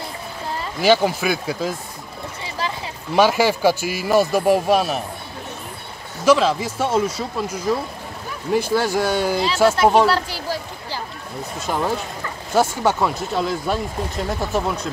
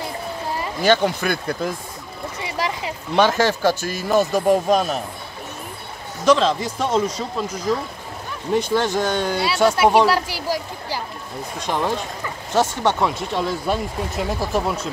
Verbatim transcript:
Nie jaką frytkę, to jest marchewka, marchewka czyli nos do bałwana. Dobra, wiesz co, Olusiu, Ponczusiu? Myślę, że nie, czas powoli... bardziej błękitniawy. Słyszałeś? Czas chyba kończyć, ale zanim skończymy, to co włączymy?